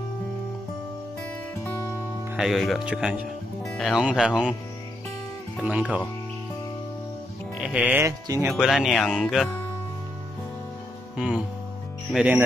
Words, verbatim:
还有一个，去看一下，彩虹彩虹，在门口。嘿嘿，今天回来两个，嗯，每天的。